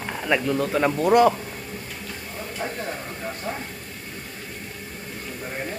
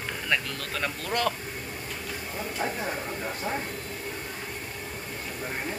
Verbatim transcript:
Nagluluto ng buro. Ay, karang gasa.